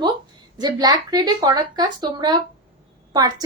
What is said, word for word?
যে ব্ল্যাক রেডে করার কাজ তোমরা পারচেজ